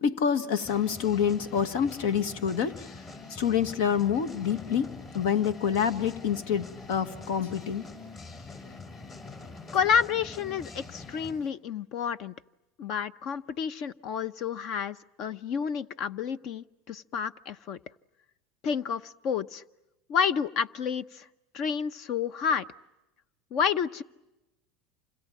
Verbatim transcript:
because uh, some students or some studies show that students learn more deeply when they collaborate instead of competing. Collaboration is extremely important, but competition also has a unique ability to spark effort. Think of sports. Why do athletes train so hard? Why do